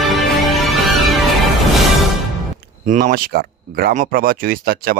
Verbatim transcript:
नमस्कार, ग्रामप्रभा चोवीस तासच्या